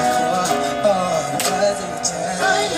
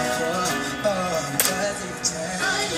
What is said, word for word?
(no speech)